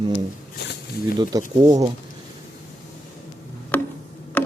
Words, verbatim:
Ну, від отакого